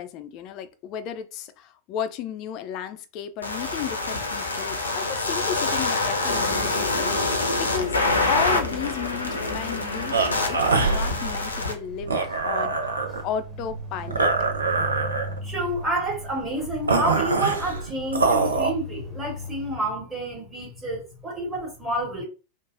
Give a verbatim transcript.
present, you know, like whether it's watching new landscape or meeting different people or just simply sitting in a cafe and meditating, because all these moments remind you that life is not meant to be lived on autopilot. True, and it's amazing how even a change in scenery, like seeing mountain, beaches, or even a small village